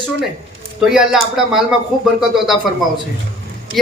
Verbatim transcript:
ને તો એ અલ્લાહ આપણા માલમાં ખૂબ બરકત અતા ફરમાવશે।